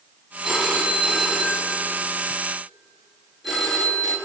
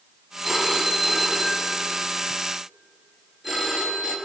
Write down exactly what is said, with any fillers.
(no speech)